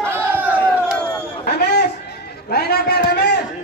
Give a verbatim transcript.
Ramesh line up Ramesh